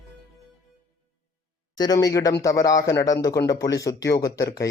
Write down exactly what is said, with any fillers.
சிறுமியிடம் தவறாக நடந்து கொண்ட போலீஸ் உத்தியோகத்தர் கைது.